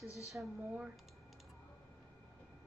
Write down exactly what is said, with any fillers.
Does this have more?